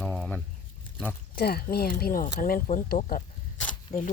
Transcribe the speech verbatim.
นอมันเนาะจ้ะแม่นพี่น้องคันแม่นฝนตกอะ